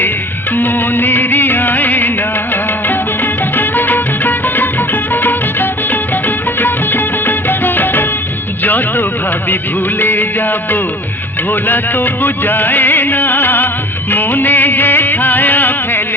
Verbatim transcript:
মনের আয়না যত ভাবি ভুলে যাব ভোলা তো বুঝায় না মনে যে ছায়া ফেলে